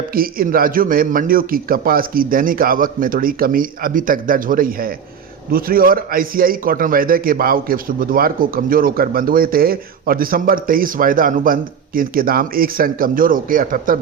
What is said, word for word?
जबकि इन राज्यों में मंडियों की कपास की दैनिक आवक में थोड़ी कमी अभी तक दर्ज हो रही है। दूसरी ओर आईसीआई कॉटन वायदे के भाव के बुधवार को कमजोर होकर बंद हुए थे और दिसंबर तेईस वायदा अनुबंध के दाम एक सेंट कमजोर होकर अठहत्तर